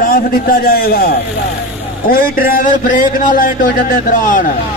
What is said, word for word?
साफ दिता जाएगा। कोई ड्राइवर ब्रेक ना लाए टोचन के दौरान।